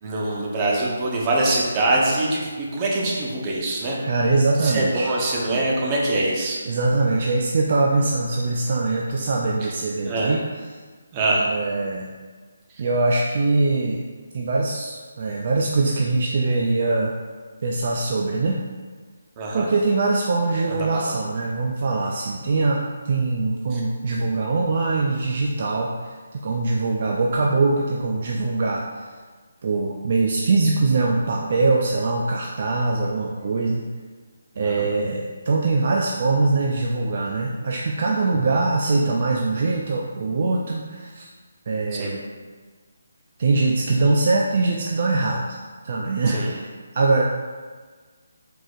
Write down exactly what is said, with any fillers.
no, no Brasil todo, em várias cidades, e, e como é que a gente divulga isso, né? Cara, Se é bom, exatamente. se não é, como é que é isso? Exatamente, é isso que eu tava pensando sobre isso também. Eu tô sabendo desse evento É. aí. Ah, E eu acho que tem várias, é, várias coisas que a gente deveria pensar sobre, né? aham, Porque tem várias formas de manda bala. divulgação, né? Vamos falar assim, tem, a, tem como divulgar online, digital, tem como divulgar boca a boca, tem como divulgar por meios físicos, né? Um papel, sei lá, um cartaz, alguma coisa. Aham, É, então tem várias formas, né, de divulgar, né? Acho que cada lugar aceita mais um jeito ou outro. sim, Tem jeitos que dão certo, tem jeitos que dão errado também, né? sim. Agora,